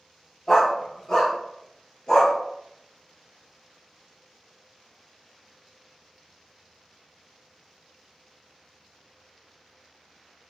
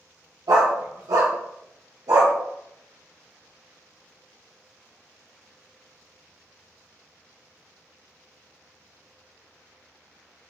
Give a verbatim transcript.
(no speech)